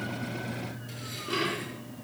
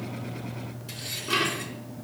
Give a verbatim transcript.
(no speech)